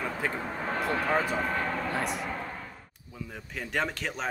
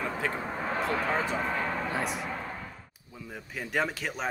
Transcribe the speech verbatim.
Pick pull parts off. Nice. When the pandemic hit last